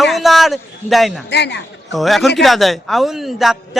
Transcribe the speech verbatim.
আউন আর দেয় না দেয় না ও এখন কি না দেয় আউন ডাক্তার